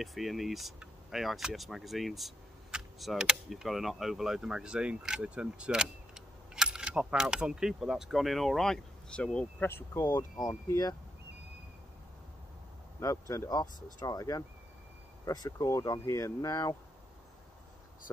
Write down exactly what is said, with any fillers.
iffy in these A I C S magazines, so you've got to not overload the magazine because they tend to pop out funky, but that's gone in all right. So we'll press record on here. Nope, turned it off. Let's try that again. Press record on here now.